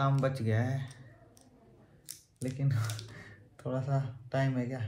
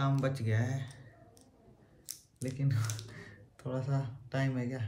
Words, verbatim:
काम बच गया है, लेकिन थोड़ा सा टाइम है क्या।